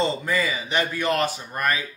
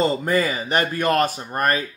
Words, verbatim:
Oh man, that'd be awesome, right?